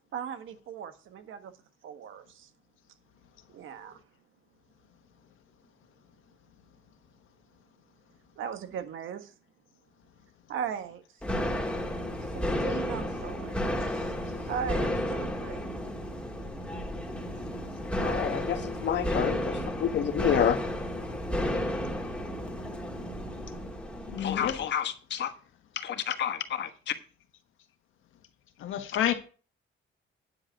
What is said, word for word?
I don't have any fours, so maybe I'll go for the fours. Yeah. That was a good move. All right. All right. I guess it's my turn. Who is here? Full house, full house. Slot. Points at five, five, two. Unless Frank